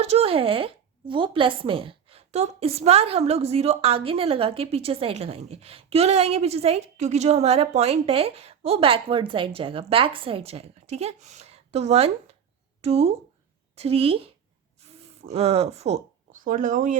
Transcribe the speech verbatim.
जो है वो प्लस में है, तो इस बार हम लोग जीरो आगे न लगा के पीछे साइड लगाएंगे। क्यों लगाएंगे पीछे साइड? क्योंकि जो हमारा पॉइंट है वो बैकवर्ड साइड जाएगा, बैक साइड जाएगा, ठीक है। तो one two three four four लगाऊँ, ये